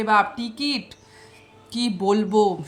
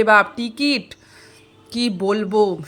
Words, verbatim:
বাপ টিকিট কি বলবো,